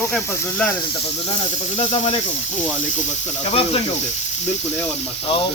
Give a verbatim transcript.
Bukan Fazlullah, Fazlullah, Fazlullah, assalamualaikum. Waalaikumsalam. Kebab sengguh. Bilkul ewan mas.